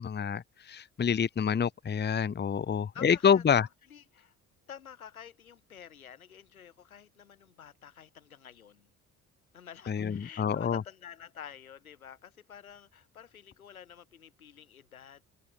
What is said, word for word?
Mga maliliit na manok, ayan, oo. Eh, Tama ikaw ka. ba? Actually, tama ka kahit yung perya nag-e-enjoy ako kahit naman nung bata kahit hanggang ngayon. Na mala Ayun, na oo. matatanda na tayo 'di ba? Kasi parang parang feeling ko wala namang pinipiling edad.